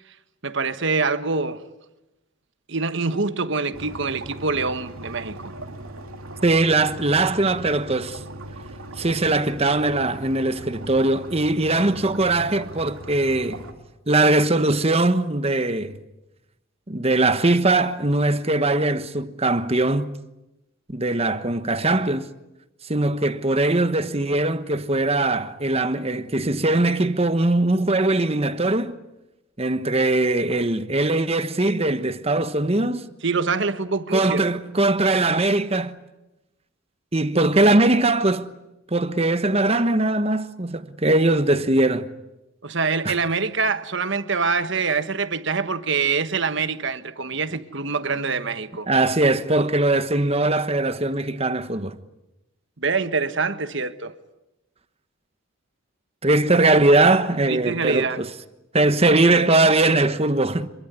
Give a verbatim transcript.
Me parece algo injusto con el, equi con el equipo León de México. Sí, las, lástima, pero pues sí se la quitaron en, la, en el escritorio. Y, y da mucho coraje porque la resolución de, de la FIFA no es que vaya el subcampeón de la Conca Champions, sino que por ellos decidieron que fuera el, el, que se hiciera un equipo, un, un juego eliminatorio entre el L A F C del, de Estados Unidos, sí, Los Ángeles Fútbol Club, contra, contra el América. ¿Y por qué el América? Pues porque es el más grande, nada más, o sea, porque ellos decidieron. O sea, el, el América solamente va a ese, a ese repechaje porque es el América, entre comillas, el club más grande de México. Así es, porque lo designó la Federación Mexicana de Fútbol. Vea, interesante, ¿cierto? Triste realidad, Triste eh, realidad. Pero pues se vive todavía en el fútbol.